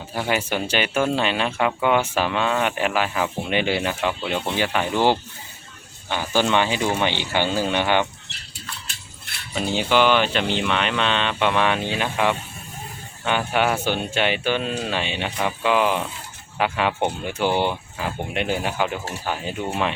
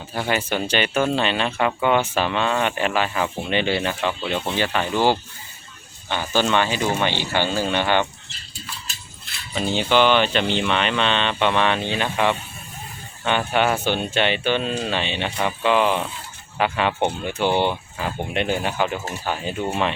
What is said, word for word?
ถ้าใครสนใจต้นไหนนะครับก็สามารถแอดไลน์หาผมได้เลยนะครับเดี๋ยวผมจะถ่ายรูปต้นไม้ให้ดูใหม่อีกครั้งหนึ่งนะครับวันนี้ก็จะมีไม้มาประมาณนี้นะครับถ้าสนใจต้นไหนนะครับก็ทักหาผมหรือโทรหาผมได้เลยนะครับเดี๋ยวผมถ่ายให้ดูใหม่